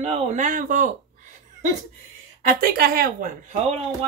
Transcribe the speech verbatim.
No, nine volt. I think I have one. Hold on.